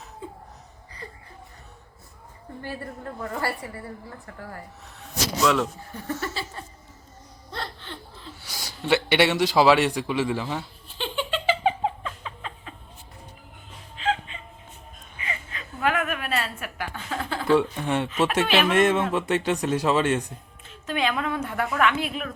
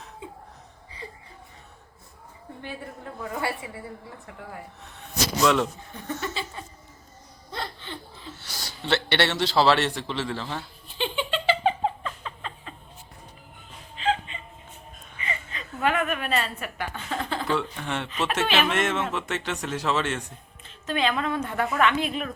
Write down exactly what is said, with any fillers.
মেয়েদেরগুলো বড় হয়, ছেলেদেরগুলো ছোট হয়। বলো এটা কিন্তু সবারই আছে, খুলে দিলাম। হ্যাঁ বলা যাবে না অ্যানসারটা। হ্যাঁ প্রত্যেকটা মেয়ে এবং প্রত্যেকটা ছেলে সবারই আছে। তুমি এমন এমন ধাঁধা করো, আমি এগুলো